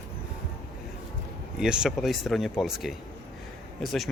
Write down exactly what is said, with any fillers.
Jeszcze po tej stronie polskiej. Jesteśmy